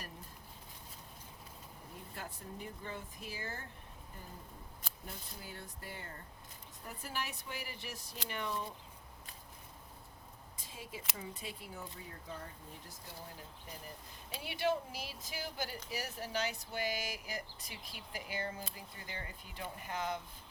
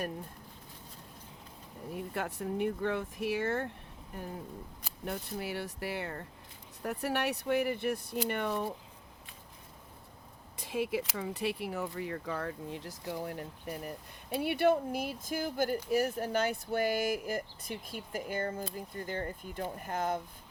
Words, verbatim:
And you've got some new growth here and no tomatoes there. So that's a nice way to just, you know, take it from taking over your garden. You just go in and thin it. And you don't need to, but it is a nice way it, to keep the air moving through there if you don't have